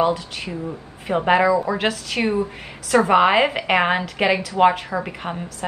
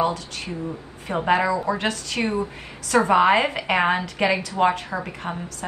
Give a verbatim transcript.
to feel better or just to survive, and getting to watch her become such